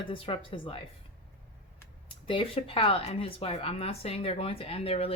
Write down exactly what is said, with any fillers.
disrupt his life. Dave Chappelle and his wife, I'm not saying they're going to end their relationship.